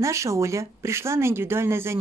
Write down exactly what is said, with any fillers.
Наша Оля пришла на индивидуальное занятие.